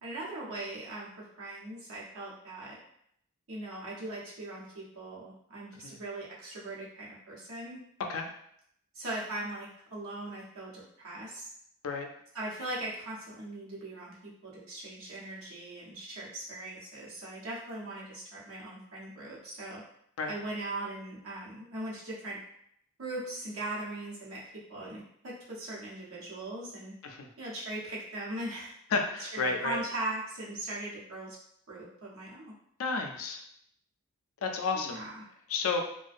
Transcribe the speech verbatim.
And another way, um, for friends, I felt that, you know, I do like to be around people. I'm just a really extroverted kind of person. So if I'm like alone, I feel depressed. So I feel like I constantly need to be around people to exchange energy and share experiences. So I definitely wanted to start my own friend group. So I Right. went out and um, I went to different groups and gatherings and met people and clicked with certain individuals and, Mhm. you know, cherry picked them and shared their Right, right. contacts and started a girls group of my own. Nice. That's awesome. Yeah. So